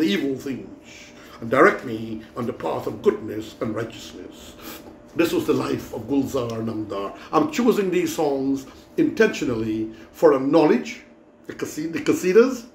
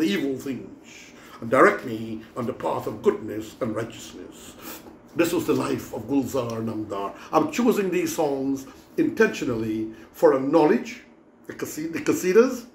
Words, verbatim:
evil things and direct me on the path of goodness and righteousness. This was the life of Gulzar Namdar. I'm choosing these songs intentionally for a knowledge, the qasidas,